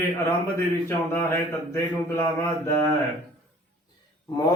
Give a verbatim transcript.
ਆਰੰਭ ਦੇ ਵਿੱਚ ਆਉਂਦਾ ਹੈ ਤੱਦੇ ਨੂੰ ਬੁਲਾਵਾ ਦਾ।